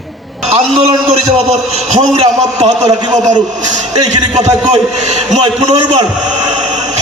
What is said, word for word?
আন্দোলন করেছে বাবার সংগ্রাম অব্যাহত রাখিব পারো এইখিনি কথা কই মই পুনর্বার